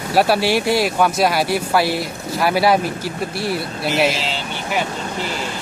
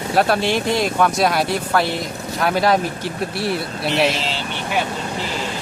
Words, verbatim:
แล้วตอนนี้ที่ความเสียหายที่ไฟใช้ไม่ได้มีกินพื้นที่ยังไงมีแค่พื้นที่